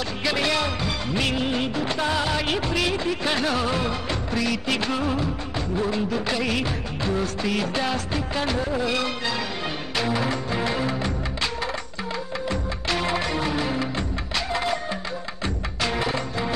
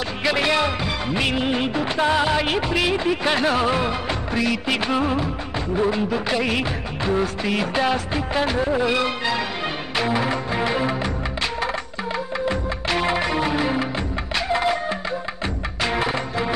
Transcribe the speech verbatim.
ಗೆಳೆಯ ನಿಂದು ತಾಯಿ ಪ್ರೀತಿ ಕಣೋ ಪ್ರೀತಿಗೂ ಒಂದು ಕೈ ದೋಸ್ತಿ ಜಾಸ್ತಿ ಕಣೋ